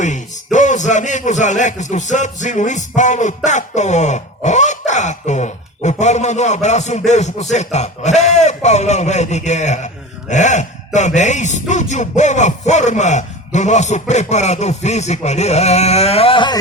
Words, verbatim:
dos amigos Alex dos Santos e Luiz Paulo Tato. Ó, oh, Tato. O Paulo mandou um abraço, um beijo pra você, Tato. Ê, Paulão, velho de guerra. É, também Estúdio Boa Forma, do nosso preparador físico ali. É.